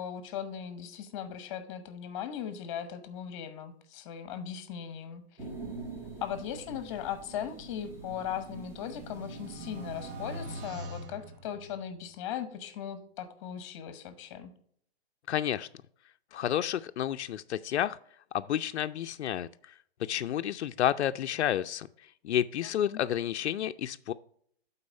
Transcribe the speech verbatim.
ученые действительно обращают на это внимание и уделяют этому время к своим объяснениям. А вот если, например, оценки по разным методикам очень сильно расходятся, вот как тогда ученые объясняют, почему так получилось вообще? Конечно, в хороших научных статьях обычно объясняют, почему результаты отличаются, и описывают Мгм. ограничения использования